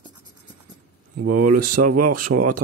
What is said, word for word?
On va le savoir sur le rattrapage.